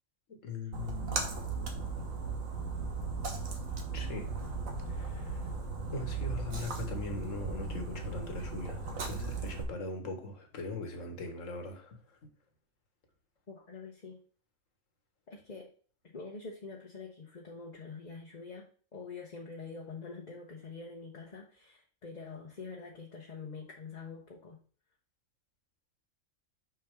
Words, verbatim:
Mhmm, sí. Bueno, sí, es verdad, mira, acá también no, no estoy escuchando tanto la lluvia. Puede ser que haya parado un poco. Esperemos que se mantenga, la verdad. Ojalá que sí. Es que, mira que yo soy una persona que disfruto mucho los días de lluvia. Obvio, siempre lo digo cuando no tengo que salir de mi casa, pero sí es verdad que esto ya me cansaba un poco.